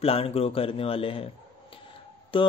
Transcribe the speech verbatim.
Plant grow करने वाले हैं। तो